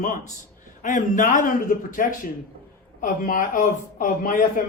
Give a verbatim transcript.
months. I am not under the protection of my of of my F M